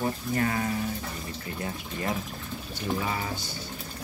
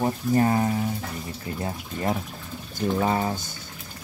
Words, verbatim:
potnya gitu ya, biar jelas.